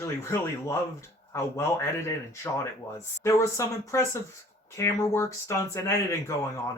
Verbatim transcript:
really, really loved how well edited and shot it was. There was some impressive camera work, stunts, and editing going on